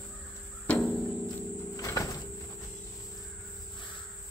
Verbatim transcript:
(no speech)